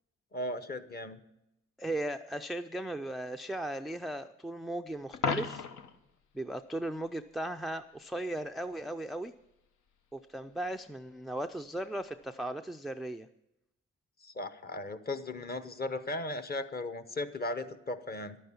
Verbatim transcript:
اه، اشعة جاما. هي أشعة جاما بيبقى أشعة ليها طول موجي مختلف، بيبقى الطول الموجي بتاعها قصير قوي قوي قوي، وبتنبعث من نواة الذرة في التفاعلات الذرية. صح، أيوة، بتصدر من نواة الذرة فعلا أشعة كهرومغناطيسية بتبقى عالية الطاقة يعني.